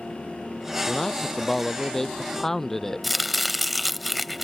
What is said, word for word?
When I put the ball over, they pounded it.